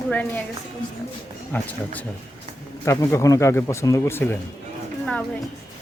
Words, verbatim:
ঘুরে নিয়ে গেছে। আচ্ছা আচ্ছা, তা আপনি কখনো কাউকে পছন্দ করছিলেন? না ভাই।